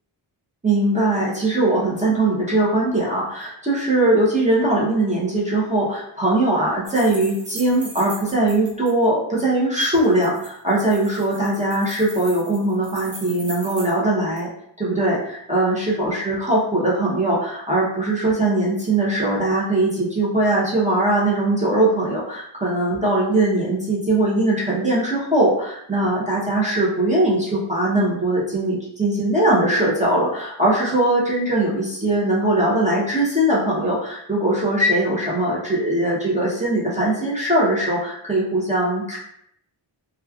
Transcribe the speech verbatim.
明白，其实我很赞同你的这个观点啊，就是尤其人到了一定的年纪之后，朋友啊，在于精而不在于多，不在于数量，而在于说大家是否有共同的话题，能够聊得来，对不对？呃，是否是靠谱的朋友，而不是说像年轻的时候，大家可以一起聚会啊、去玩儿啊那种酒肉朋友，可能到了一定的年纪，经过一定的沉淀之后，那大家是不愿意去花那么多的精力去进行那样的社交了。而是说真正有一些能够聊得来、知心的朋友，如果说谁有什么只呃，这个心里的烦心事儿的时候，可以互相